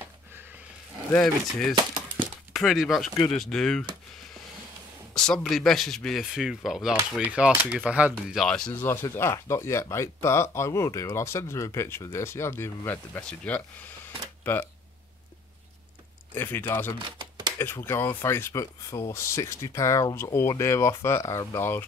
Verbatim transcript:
There it is, pretty much good as new. Somebody messaged me a few, well, last week asking if I had any Dysons. I said, ah, not yet, mate, but I will do, and I'll send him a picture of this. He hasn't even read the message yet, but if he doesn't, it will go on Facebook for sixty pounds or near offer, and I'll